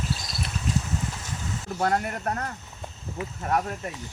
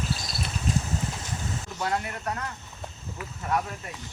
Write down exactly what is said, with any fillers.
बना नहीं रहता ना, बहुत खराब रहता है ये।